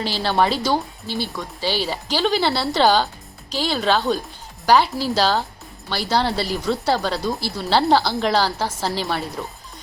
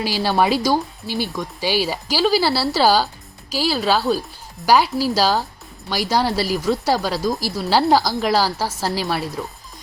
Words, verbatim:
ನಿರ್ವಹಣೆಯನ್ನ ಮಾಡಿದ್ದು ನಿಮಗೆ ಗೊತ್ತೇ ಇದೆ. ಗೆಲುವಿನ ನಂತರ ಕೆ ಎಲ್ ರಾಹುಲ್ ಬ್ಯಾಟ್ನಿಂದ ಮೈದಾನದಲ್ಲಿ ವೃತ್ತ ಬರೆದು ಇದು ನನ್ನ ಅಂಗಳ ಅಂತ ಸನ್ನೆ ಮಾಡಿದ್ರು.